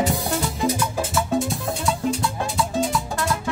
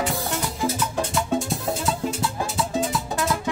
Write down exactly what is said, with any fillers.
(no speech)